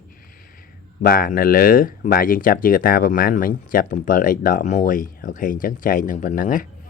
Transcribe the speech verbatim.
bà là lỡ bà dân chập chưa ta và mán mình chập bầm bờ ấy đỏ môi ok chắc chạy đừng phần nắng á